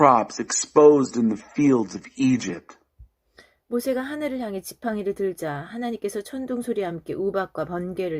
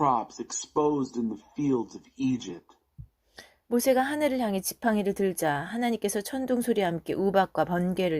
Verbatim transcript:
crops exposed in the fields of Egypt. 모세가 하늘을 향해 지팡이를 들자 하나님께서 천둥 소리와 함께 우박과 번개를